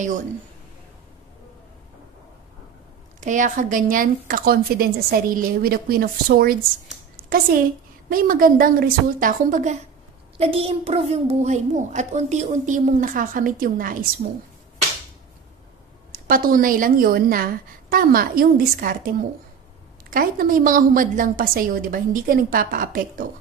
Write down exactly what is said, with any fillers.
yun. Kaya ka ganyan ka-confident sa sarili with the Queen of Swords. Kasi may magandang resulta. Kumbaga, nag-i-improve yung buhay mo at unti-unti mong nakakamit yung nais mo. Patunay lang yon na tama yung diskarte mo. Kahit na may mga humadlang pa sa'yo, di ba? Hindi ka nagpapa-apekto.